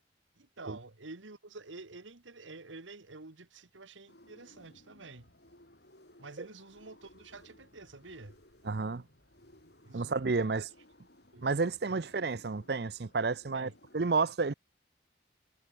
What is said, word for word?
Então, ele usa. Ele, ele, é inte- é- ele é, o DeepSeek eu achei interessante também. Mas eles usam o motor do ChatGPT, sabia? Aham. Eu Eles não usam o sabia, motor do mas, ChatGPT. mas eles têm uma diferença, não tem? Assim, parece mais. Tem. Ele mostra,